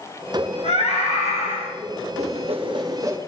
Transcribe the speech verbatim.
(no speech)